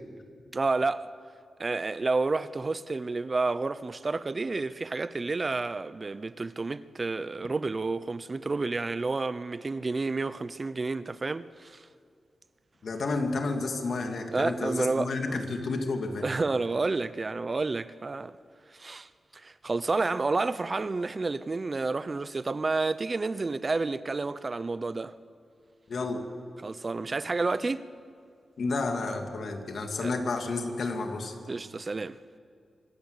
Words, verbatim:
اه لا. آه، لو رحت هوستل من اللي بيبقى غرف مشتركة دي، في حاجات الليلة ب تلتمية روبل و خمسمية روبل، يعني اللي هو ميتين جنيه مية وخمسين جنيه، انت فاهم. ده تمن تمن ازازه الميه هناك، تمن اه ما انا ازازه الميه بق- هناك كانت تلتمية روبل باين. انا بقول لك يعني بقول لك ف خلصانه يا عم، والله انا فرحان ان احنا الاتنين رحنا روسيا. طب ما تيجي ننزل نتقابل نتكلم اكتر عن الموضوع ده. يلا. خلصانه، مش عايز حاجه دلوقتي. لا لا تمام كده، هنستناك بقى عشان ننزل نتكلم عن روسيا. قشطه، سلام.